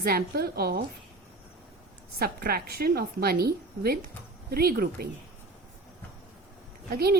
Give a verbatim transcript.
Example of subtraction of money with regrouping. Again,